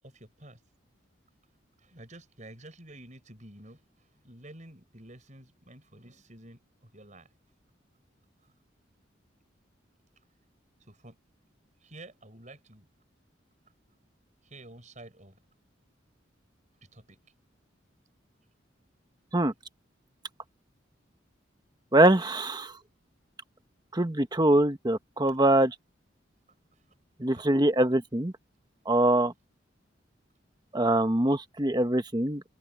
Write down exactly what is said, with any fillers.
off your path. You're just you're exactly where you need to be, you know, learning the lessons meant for this season of your life. So from here, I would like to hear your own side of the topic. Hmm. Well, truth be told, you've covered literally everything, or uh, mostly everything.